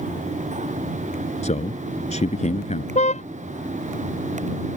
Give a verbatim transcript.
So she became a count.